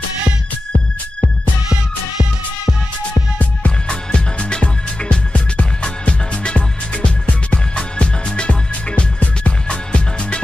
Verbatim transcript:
(no speech)